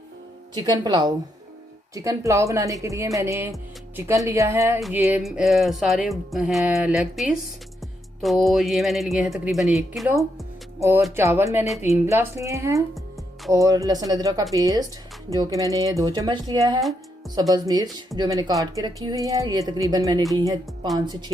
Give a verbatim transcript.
Chicken pulao. Chicken pulao बनाने के लिए मैंने चिकन लिया है, ये आ, सारे हैं लेग पीस, तो ये मैंने लिए हैं तकरीबन एक किलो। और चावल मैंने तीन गिलास लिए हैं, और लहसुन अदरक का पेस्ट जो कि मैंने दो चम्मच लिया है। सब्ज़ मिर्च जो मैंने काट के रखी हुई है, ये तकरीबन मैंने ली है पाँच से छः